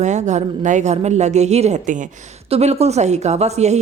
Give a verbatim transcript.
हैं घर नए घर में लगे ही रहते हैं। तो बिल्कुल सही कहा, बस यही